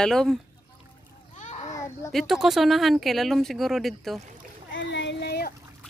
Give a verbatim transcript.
Lalom. Dito ko sunahan kay lalom siguro dito. Layo.